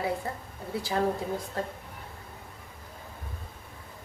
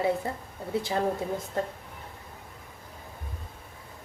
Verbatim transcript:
करायचा. अगदी छान होते मस्त.